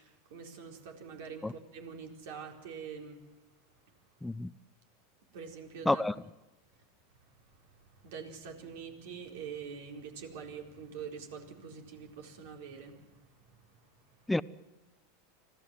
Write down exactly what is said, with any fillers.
come sono state magari un po' demonizzate, Mhm. per esempio da- Vabbè, dagli Stati Uniti, e invece quali appunto risvolti positivi possono avere. sì,